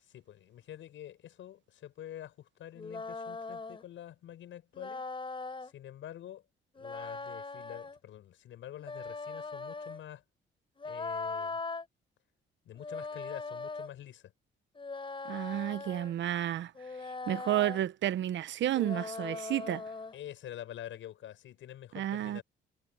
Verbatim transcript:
Sí, pues imagínate que eso se puede ajustar en la impresión tres D con las máquinas actuales. Sin embargo, las de fila, perdón, sin embargo las de resina son mucho más eh, de mucha más calidad, son mucho más lisas. Ah, queda más. Mejor terminación, más suavecita. Esa era la palabra que buscaba. Sí, tienen mejor Ah, terminación.